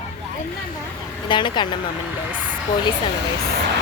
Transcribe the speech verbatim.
ഇതാണ് കണ്ണൻ മാമൻ ഗൈസ്, പോലീസാണ് ഗൈസ്.